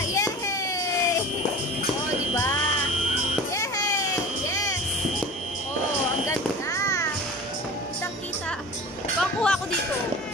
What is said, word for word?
Yay! Oh, diba? Yay! Yes! Oh, ang ganda. Kitang-kita. Pangkuha ko dito.